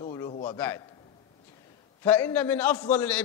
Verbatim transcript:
ورسوله وبعد فإن من أفضل العبادات